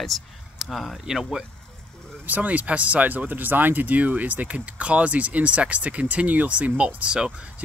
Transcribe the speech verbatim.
Uh, you know, what some of these pesticides, what they're designed to do is they could cause these insects to continuously molt. So, so